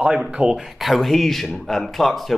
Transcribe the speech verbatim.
I would call cohesion. Um, Clark's